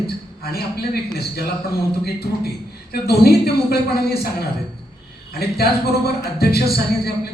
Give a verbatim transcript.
आणि आपले विकनेस ज्याला आपण म्हणतो की त्रुटी, त्या दोन्ही ते मोकळेपणाने सांगणार आहेत. आणि त्याचबरोबर अध्यक्षस्थानी जे आपले